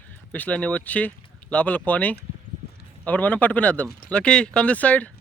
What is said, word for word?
ఫిష్లన్నీ వచ్చి లోపలికి పోని, అప్పుడు మనం పట్టుకునేద్దాం. Lucky come this side.